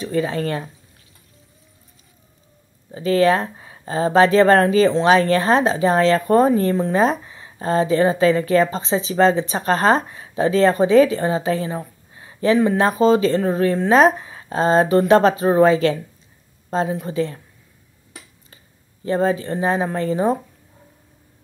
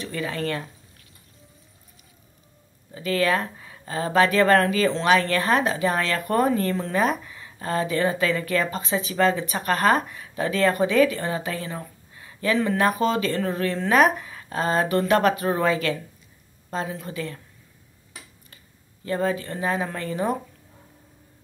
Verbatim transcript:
tu ira inga dia badia barang di unga inga ha da dia ya ko ni mungna de ona tai no ke phaksa chiba gchaka ha da dia ko de de ona tai no yan munna ko de onu ruimna donda patru roigen barang ko de ya ba de ona na mai no